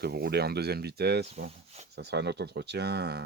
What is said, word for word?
que vous roulez en deuxième vitesse. Bon, ça sera notre entretien.